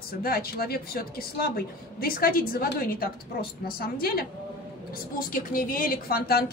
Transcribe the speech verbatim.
Да, человек все-таки слабый. Да и сходить за водой не так-то просто на самом деле. Спуски к Невеле, к фонтанке